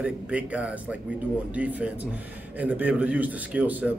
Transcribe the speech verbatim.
Big guys like we do on defense, mm-hmm. and to be able to use the skill set